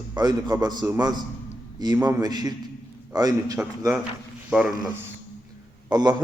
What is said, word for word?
aynı kaba sığmaz. İman ve şirk aynı çatıda barınmaz. Allah'ın